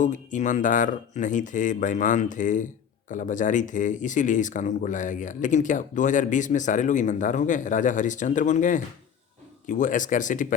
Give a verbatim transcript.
लोग ईमानदार नहीं थे, बेईमान थे, कालाबाजारी थे, इसीलिए इस कानून को लाया गया। लेकिन क्या दो हज़ार बीस में सारे लोग ईमानदार हो गए, राजा हरिश्चंद्र बन गए हैं कि वो स्कैर्सिटी